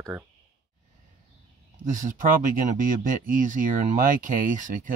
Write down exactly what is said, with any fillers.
This is probably going to be a bit easier in my case because